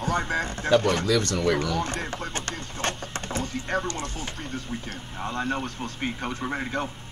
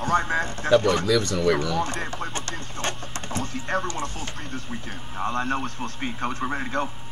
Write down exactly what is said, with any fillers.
All right, man. That boy lives in the weight room. Long day at Playbook Kingstone. I want to see everyone at full speed this weekend. All I know is full speed, Coach. We're ready to go.